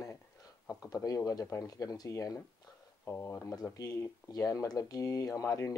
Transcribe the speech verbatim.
है, आपको पता ही होगा जापान की करेंसी येन है। और मतलब कि येन मतलब कि हमारी